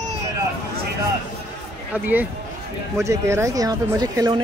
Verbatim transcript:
अब ये मुझे कह रहा है कि यहाँ पे मुझे खिलौने